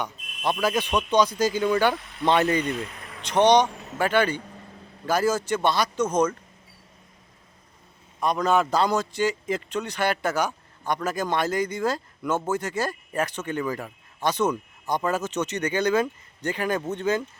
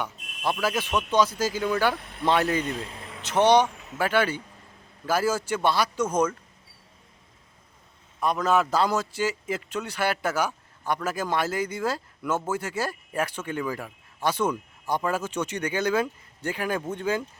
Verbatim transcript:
আপনাকে সত্তর আশি থেকে কিলোমিটার মাইলেজ দেবে। ছ ব্যাটারি গাড়ি হচ্ছে বাহাত্তর ভোল্ট, আপনার দাম হচ্ছে একচল্লিশ হাজার টাকা, আপনাকে মাইলেজ দিবে নব্বই থেকে একশো কিলোমিটার। আসুন আপনারা একটু চচি দেখে নেবেন, যেখানে বুঝবেন